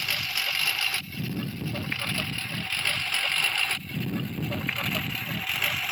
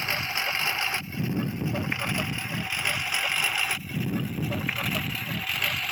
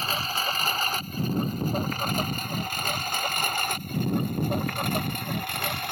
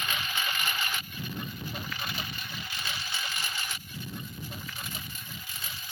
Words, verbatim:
(no speech)